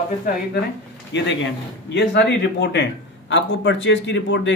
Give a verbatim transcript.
वापस से आगे करें, ये देखें ये सारी रिपोर्टें आपको परचेज की रिपोर्ट